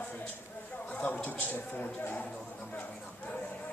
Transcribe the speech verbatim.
I thought we took a step forward today, even though the numbers may not be.